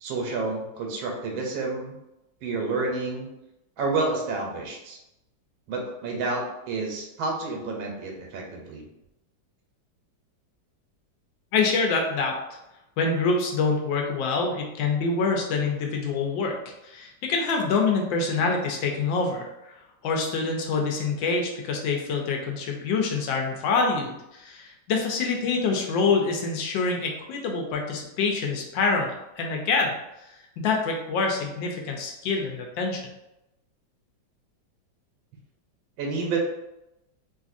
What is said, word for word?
Social constructivism, peer learning are well established, but my doubt is how to implement it effectively. I share that doubt. When groups don't work well, it can be worse than individual work. You can have dominant personalities taking over, or students who disengage because they feel their contributions aren't valued. The facilitator's role is ensuring equitable participation is paramount, and again, that requires significant skill and attention. And even